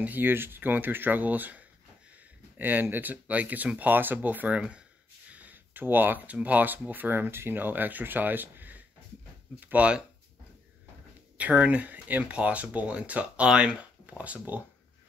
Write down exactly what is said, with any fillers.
He was going through struggles, and it's like it's impossible for him to walk. It's impossible for him to, you know, exercise. But turn impossible into I'm possible.